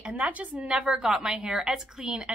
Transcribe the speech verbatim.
and that just never got my hair as clean